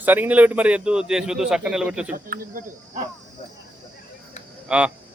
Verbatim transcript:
సరిగ్గా నిలబెట్టి మరి ఎద్దు చేసి వద్దు చక్కగా నిలబెట్టి చూడు.